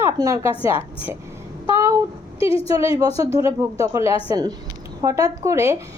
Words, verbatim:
আপনার কাছে আসছে, তাও তিরিশ চল্লিশ বছর ধরে ভোগ দখলে আছেন। হঠাৎ করে